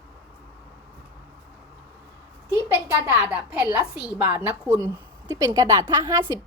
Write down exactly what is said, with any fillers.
ที่เป็นกระดาษอะแผ่นละสี่บาทนะคุณที่เป็นกระดาษถ้าห้าสิบ